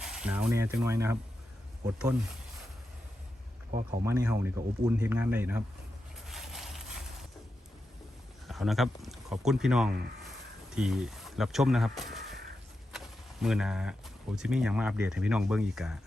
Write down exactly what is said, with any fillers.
หนาวแน่จังหน่อยนะครับอดทนพอเขามาในห้องนี่ก็อบอุ่นเห็นงานได้นะครับเอานะครับขอบคุณพี่น้องที่รับชมนะครับมื้อหน้าผมจะมีอย่างมาอัปเดตให้พี่น้องเบิ่งอีกอะ